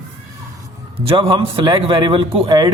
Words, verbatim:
जब हम flag variable को ऐड